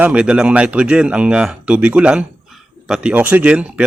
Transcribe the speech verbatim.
may dalang nitrogen ang uh, tubig ulan, pati oxygen, pero